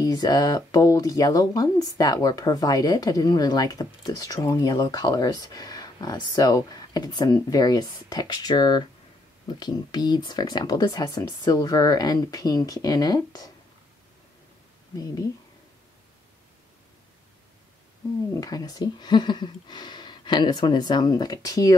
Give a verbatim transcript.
these uh, bold yellow ones that were provided. I didn't really like the, the strong yellow colors, uh, so I did some various texture looking beads. For example, this has some silver and pink in it. Maybe. You can kind of see. And this one is um like a teal